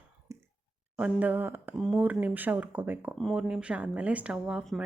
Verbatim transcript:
ಒಂದು ಮೂರು ನಿಮಿಷ ಹುರ್ಕೋಬೇಕು. ಮೂರು ನಿಮಿಷ ಆದಮೇಲೆ ಸ್ಟವ್ ಆಫ್ ಮಾಡಿ